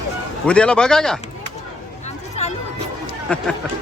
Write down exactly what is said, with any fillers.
उद्याला बघा का